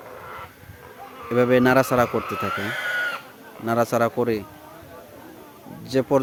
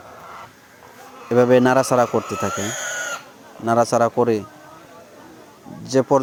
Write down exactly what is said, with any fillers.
এভাবে নাড়াচাড়া করতে থাকে। নাড়াচাড়া করে যে